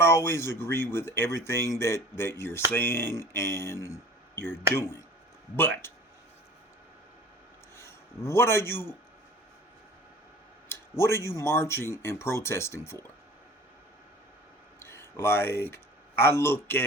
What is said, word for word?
always agree with everything that, that you're saying and you're doing. But what are you what are you marching and protesting for? Like, I look at